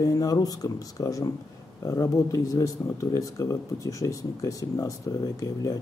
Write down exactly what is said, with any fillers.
И на русском, скажем, работы известного турецкого путешественника семнадцатого века являются